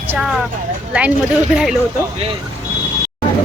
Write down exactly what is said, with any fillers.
च्या लाईन मध्ये उभे राहिलो होतो.